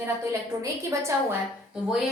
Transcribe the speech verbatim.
मेरा तो इलेक्ट्रॉन एक ही बचा हुआ है, तो वो